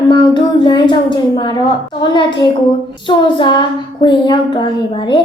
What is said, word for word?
မောင်သူလမ်းကြောင်းချိန်မှာတော့တောနတ်ထဲကိုစွန့်စားဝင်ရောက်သွားခဲ့ပါတယ်